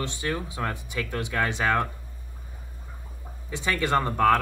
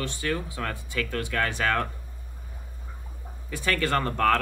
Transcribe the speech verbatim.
To, so I'm gonna have to take those guys out. This tank is on the bottom.